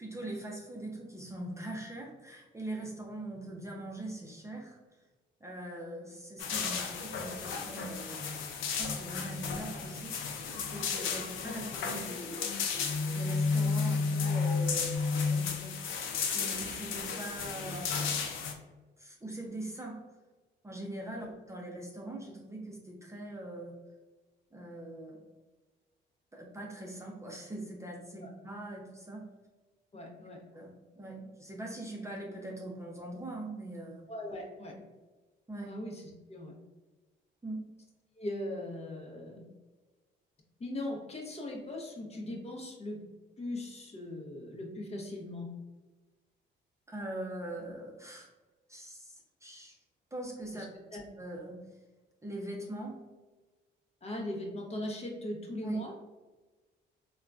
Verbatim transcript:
plutôt les fast-food, des trucs qui sont pas chers. Et les restaurants où on peut bien manger, c'est cher. Euh, c'est ce que je où c'était sain. En général, dans les restaurants, j'ai trouvé que c'était très... Euh, euh, pas très sain, quoi. C'était assez gras et tout ça. Ouais, ouais. Euh, ouais. Je sais pas si je suis pas allée peut-être aux bons endroits, hein, mais... Euh... Ouais, ouais, ouais. Ouais. Ah oui, c'est sûr, ouais. Mm. Et euh... Sinon, quels sont les postes où tu dépenses le plus, euh, le plus facilement? Euh... Je pense que ça peut être euh, les vêtements. Ah, des vêtements, t'en achètes tous les oui. mois?